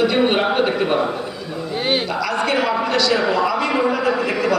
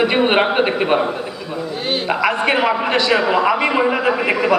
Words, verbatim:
রাখতে দেখতে পারবো। আজকের মাহফিলটা শেয়ার করবো, আমি মহিলাদেরকে দেখতে পারবো।